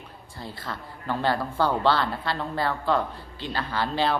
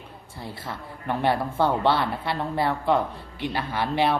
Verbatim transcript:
ใช่ค่ะน้องแมวต้องเฝ้าบ้านนะคะน้องแมวก็กินอาหารแมว